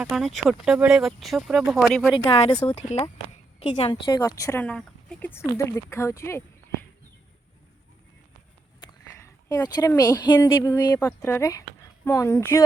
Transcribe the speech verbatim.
कौन छोट बेले गच पूरा भरी भरी गाँव में सब थिला कि जानच ए गचर ना कि सुंदर देखा ये गचर मेहंदी भी हुए पत्र रे मंजू